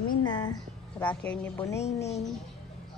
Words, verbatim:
Mina, rocker ni Bunayning.